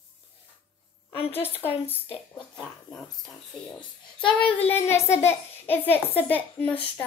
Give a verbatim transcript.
I'm just going to stick with that. Now it's time for yours. Sorry, Evelyn, it's a bit, if it's a bit mushed up.